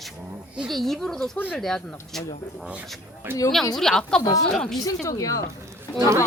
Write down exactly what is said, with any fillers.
이게 입으로도 소리를 내야 된다고. 맞아. 그냥 우리 아까 먹은 거랑 위생적이야. 어.